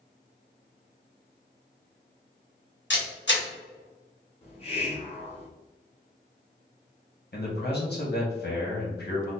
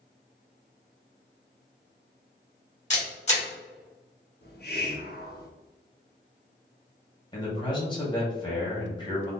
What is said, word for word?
In the presence of that fair and pure